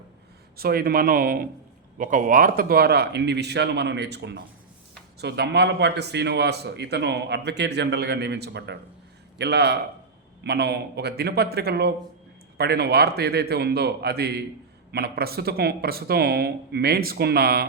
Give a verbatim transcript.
So ఇది మనం ఒక వార్త ద్వారా ఇన్ని విషయాలు మనం నేర్చుకున్నాం. సో దమ్మాలపాటి శ్రీనివాస్ ఇతను అడ్వకేట్ జనరల్గా నియమించబడ్డాడు. ఇలా మనం ఒక దినపత్రికల్లో పడిన వార్త ఏదైతే ఉందో అది మన ప్రస్తుతం ప్రస్తుతం మెయిన్స్కున్న